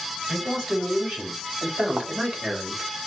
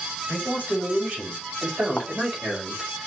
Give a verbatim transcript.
I lost an illusion and found an eye errand.